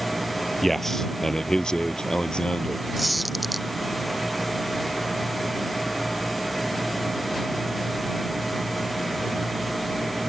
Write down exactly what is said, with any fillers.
Yes, and at his age, Alexander.